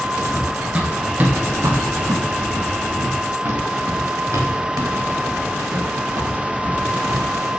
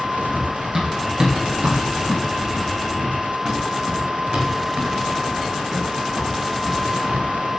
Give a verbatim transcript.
(no speech)